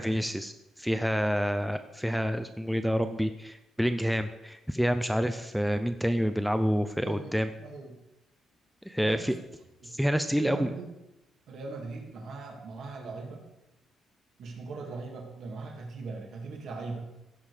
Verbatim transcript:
فينيسيوس، فيها فيها اسمه ايه ده يا ربي، بلينجهام، فيها مش عارف آه، مين تاني بيلعبوا في قدام. آه، في فيها ناس تقيل قوي. برضو ريال مدريد معاها معاها لعيبه، مش مجرد لعيبه، ده معاها كتيبه، يعني كتيبه لعيبه.